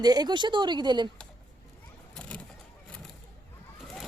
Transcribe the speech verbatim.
Egoş'a doğru gidelim.